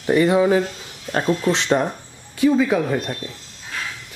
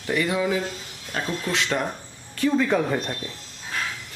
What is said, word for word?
তো এই ধরনের একক কোষটা কিউবিকাল হয়ে থাকে।